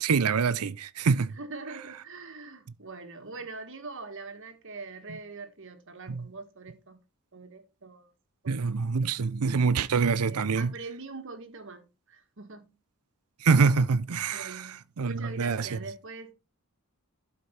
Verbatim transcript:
Sí, la verdad sí. Bueno, bueno, Diego, la verdad que re divertido charlar con vos sobre estos, sobre estos juegos. Muchas gracias también. Aprendí un poquito más. Bueno, muchas Bueno, gracias. gracias. Después